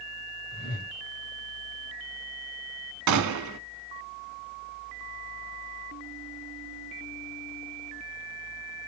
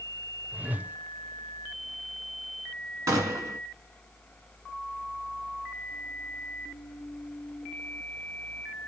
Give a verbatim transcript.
(no speech)